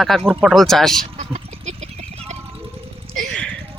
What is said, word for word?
কাকুর পটল চাষ।